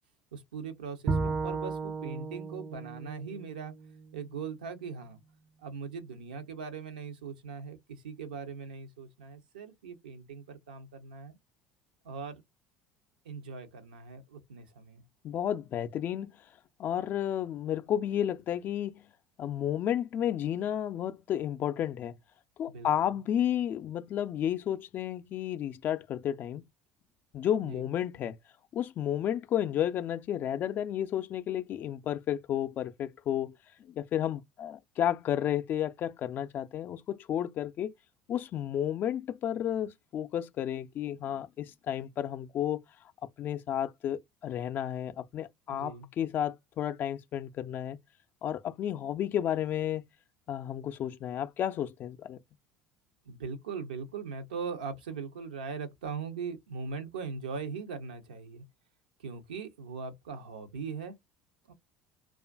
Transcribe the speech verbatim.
उस पूरे प्रोसेस में और बस वो पेंटिंग को बनाना ही मेरा एक गोल था कि हाँ, अब मुझे दुनिया के बारे में नहीं सोचना है, किसी के बारे में नहीं सोचना है, सिर्फ़ ये पेंटिंग पर काम करना है और एन्जॉय करना है उतने समय में। बहुत बेहतरीन और मेरे को भी ये लगता है कि अ, मोमेंट में जीना बहुत इम्पोर्टेंट है। तो आप बिल्कुल। भी मतलब यही सोचते हैं कि रीस्टार्ट करते टाइम जो जी। मोमेंट है, उस मोमेंट को एन्जॉय करना चाहिए रेदर दैन ये सोचने के लिए कि इम्परफेक्ट हो, परफेक्ट हो या फिर हम क्या कर रहे थे या क्या करना चाहते हैं, उसको छोड़ कर के उस मोमेंट पर फ़ोकस करें कि हाँ, इस टाइम पर हमको अपने साथ रहना है, अपने जी। आप के साथ थोड़ा टाइम स्पेंड करना है और अपनी हॉबी के बारे में अ, हमको सोचना है। आप क्या सोचते हैं इस बारे में? बिल्कुल, बिल्कुल, मैं तो आपसे बिल्कुल राय रखता हूँ कि मोमेंट को एन्जॉय ही करना चाहिए, क्योंकि वो आपका हॉबी है।